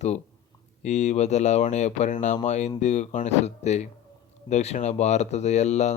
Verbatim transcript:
ಇತ್ತು. ಈ ಬದಲಾವಣೆಯ ಪರಿಣಾಮ ಇಂದಿಗೂ ಕಾಣಿಸುತ್ತೆ. ದಕ್ಷಿಣ ಭಾರತದ ಎಲ್ಲ